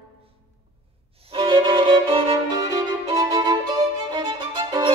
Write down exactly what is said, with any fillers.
(no speech)